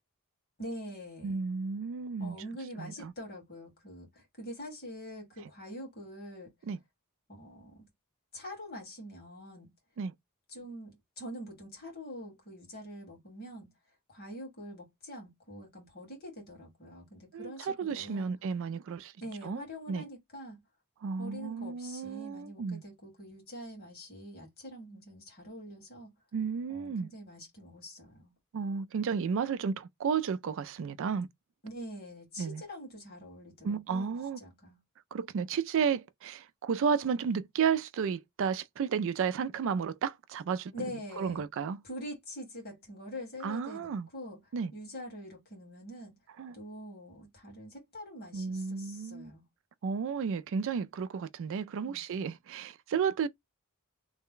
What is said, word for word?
네. 음 어 참 은근히 좋습니다. 맛있더라고요. 그 그게 사실 그 네. 과육을 네. 어 차로 마시면 네. 좀 저는 보통 차로 그 유자를 먹으면 과육을 먹지 않고 약간 버리게 되더라고요. 근데 음 그런 차로 식으로 드시면 예 많이 그럴 수 예 있죠. 활용을 네. 하니까 버리는 거 없이 아. 많이 먹게 되고 그 유자의 맛이 야채랑 굉장히 잘 어울려서 어 음. 굉장히 맛있게 먹었어요. 어 굉장히 입맛을 좀 돋궈줄 것 같습니다. 네. 네네. 치즈랑도 잘 음 어울리더라고요 아 유자가. 그렇겠네요. 치즈의 고소하지만 좀 느끼할 수도 있다 싶을 땐 유자의 상큼함으로 딱 잡아주는 그런 네. 걸까요? 브리치즈 같은 거를 샐러드에 아 넣고 네. 유자를 이렇게 넣으면은 또 다른 색다른 맛이 음. 있었어요. 어 예 굉장히 그럴 것 같은데 그럼 혹시 샐러드